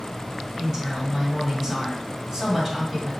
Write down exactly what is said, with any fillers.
into how my mornings are. So much occupied.